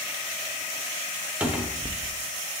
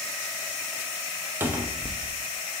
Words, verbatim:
(no speech)